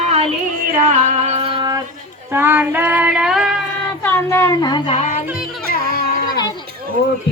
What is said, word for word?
गाली रात तांदळ तांदण गाली रात